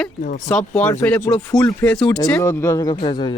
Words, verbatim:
সব পর ফেলে পুরো ফুল ফ্রেশ উঠছে,